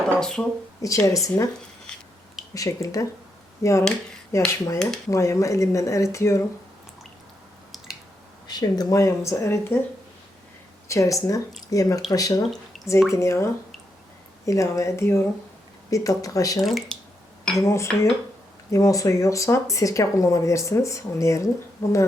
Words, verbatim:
Daha su içerisine bu şekilde yarım yaş maya. Mayamı elimden eritiyorum. Şimdi mayamızı eridi. İçerisine yemek kaşığı zeytinyağı ilave ediyorum. Bir tatlı kaşığı limon suyu. Limon suyu yoksa sirke kullanabilirsiniz onun yerine. Bunları